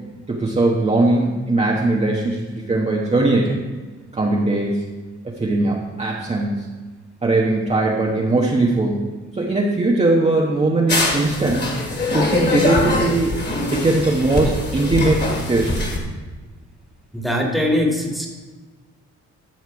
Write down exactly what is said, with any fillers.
To preserve longing, imagine relationships defined by journey again, counting days, a feeling of absence, arriving tired but emotionally full. So in a future where movement is instant, cooking deliberately becomes the most intimate experience. That idea exists